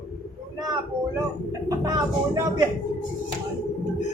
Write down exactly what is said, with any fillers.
หน้าปูแล้วหน้าปูหน้าเบี้ย